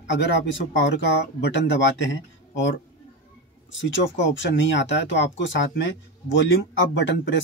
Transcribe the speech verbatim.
अगर आप इसमें पावर का बटन दबाते हैं और स्विच ऑफ का ऑप्शन नहीं आता है तो आपको साथ में वॉल्यूम अप बटन प्रेस